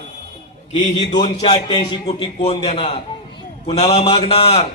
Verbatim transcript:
की ही दोनशे अठ्ठ्याऐंशी कोटी कोण देणार, कुणाला मागणार.